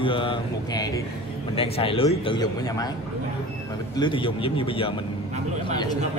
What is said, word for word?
Một ngày đi mình đang xài lưới tự dùng của nhà máy, mà lưới tự dùng giống như bây giờ mình